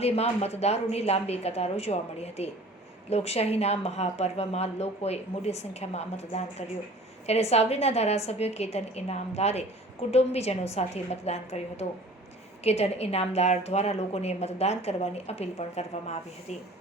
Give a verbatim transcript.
માં મતદારોની લાંબી કતારો જોવા મળી હતી. લોકશાહીના મહાપર્વમાં લોકોએ મોટી સંખ્યામાં મતદાન કર્યું, ત્યારે સાવલીના ધારાસભ્ય કેતન ઇનામદારે કુટુંબીજનો સાથે મતદાન કર્યું હતું. કેતન ઇનામદાર દ્વારા લોકોને મતદાન કરવાની અપીલ પણ કરવામાં આવી હતી.